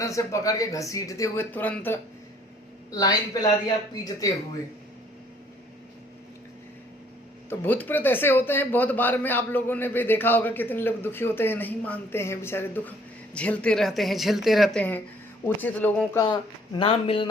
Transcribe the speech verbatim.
से पकड़ के घसीटते हुए तुरंत लाइन पे ला दिया पीटते हुए। तो भूत प्रेत ऐसे होते हैं। बहुत बार में आप लोगों ने भी देखा होगा कितने लोग दुखी होते हैं, नहीं मानते हैं, बेचारे दुख झेलते रहते हैं झेलते रहते हैं। उचित लोगों का नाम मिलना